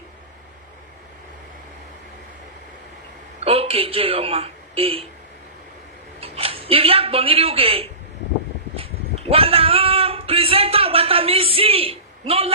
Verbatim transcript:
Okay, Jayoma. Eh. If you are bongiri uge. Wala presenter watamizi. No